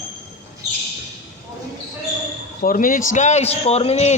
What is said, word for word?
four minutes guys, four minutes.